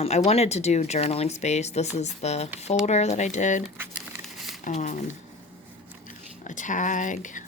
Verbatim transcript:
Um, I wanted to do journaling space. This is the folder that I did. Um, a tag.